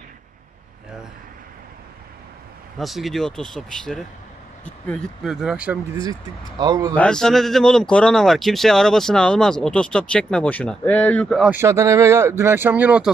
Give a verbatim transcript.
Ya. Nasıl gidiyor otostop işleri? Gitmiyor gitmiyor. Dün akşam gidecektik. Almadı. Ben sana şey. dedim oğlum korona var. Kimse arabasını almaz. Otostop çekme boşuna. Eee aşağıdan eve dün akşam yine otostop.